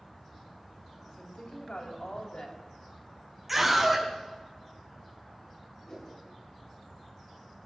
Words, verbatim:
So thinking about it all day.